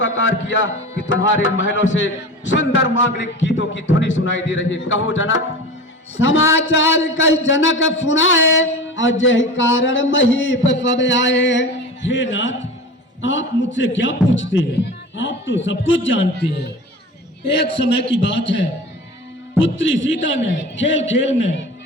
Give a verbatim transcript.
साकार किया कि तुम्हारे महलों से सुंदर मांगलिक गीतों की ध्वनि सुनाई दे रही है। कहो जनक। समाचार कई जनक सुनाए अजय कारण महीप सब आए। हे नाथ, आप मुझसे क्या पूछते हैं? आप तो सब कुछ जानते हैं। एक समय की बात है, पुत्री सीता ने खेल खेल में